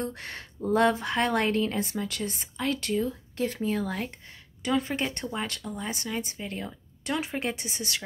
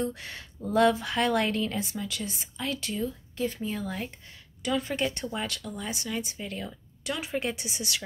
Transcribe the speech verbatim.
love highlighting as much as I do, give me a like. Don't forget to watch last night's video. Don't forget to subscribe.